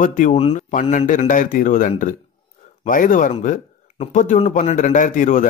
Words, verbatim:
முப்பத்தி ஒன்று பன்னெண்டு ரெண்டாயிரத்தி இருபது அன்று. வயது வரம்பு முப்பத்தி ஒன்று பன்னெண்டு ரெண்டாயிரத்தி இருபது